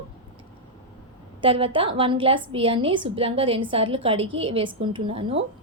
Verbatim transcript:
తర్వాత one glass బియ్యాన్ని శుభ్రంగా రెండుసార్లు కడిగి వేసుకుంటున్నాను.